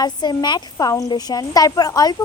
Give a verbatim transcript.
আর্টসের mat foundation, তারপর অল্প